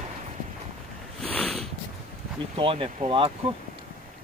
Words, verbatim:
I tone polako.